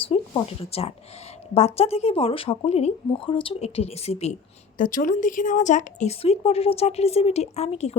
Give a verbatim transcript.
Sweet potato chaat বাচ্চা থেকে বড় সকলেরই মুখরোচক একটি রেসিপি। তো চলুন দেখে নেওয়া যাক এই সুইট পটেটো চাট রেসিপিটি আমি কী